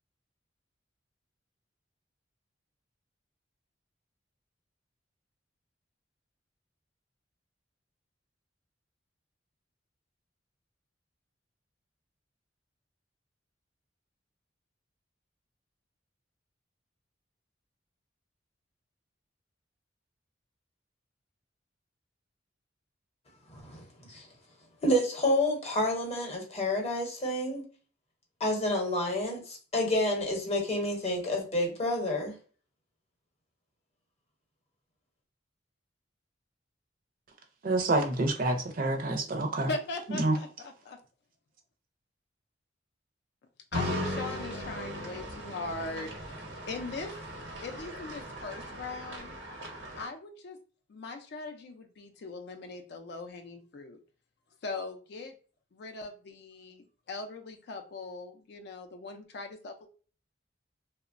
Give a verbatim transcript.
This whole Parliament of Paradise thing as an alliance, again, is making me think of Big Brother. It's like douchebags in paradise, but okay. No. Sean is trying way too hard. In this, at least in this first round, I would just, my strategy would be to eliminate the low-hanging fruit. So get rid of the elderly couple, you know, the one who tried to self